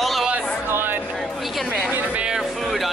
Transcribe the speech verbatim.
Follow us on Vegan Bear. Vegan Bear Food on